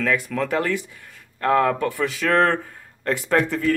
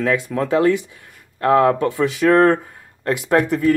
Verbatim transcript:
next month at least. Uh, but for sure, expect the video